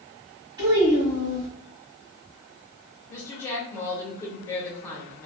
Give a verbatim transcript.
mister Jack Maldon couldn't bear the climate.